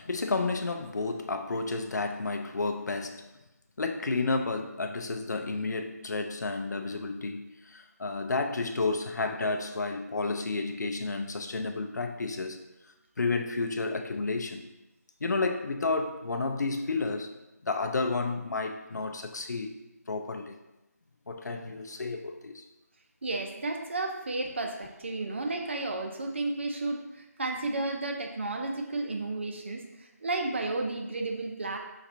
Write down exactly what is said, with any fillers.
It's a combination of both approaches that might work best. Like cleanup uh, addresses the immediate threats and uh, visibility uh, that restores habitats, while policy, education, and sustainable practices prevent future accumulation. You know, like without one of these pillars, the other one might not succeed properly. What can you say about this? Yes, that's a fair perspective, you know. Like, I also think we should consider the technological innovations like biodegradable pla-